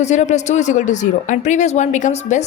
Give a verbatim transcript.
zero plus two is equal to zero, and previous one becomes best